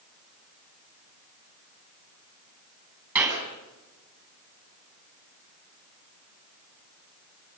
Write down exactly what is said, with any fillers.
(no speech)